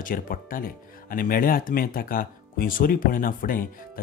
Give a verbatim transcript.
ताचेर पडटाले आनी मेळ्या आत्मे ताका खंयसरूय पळयना फुडें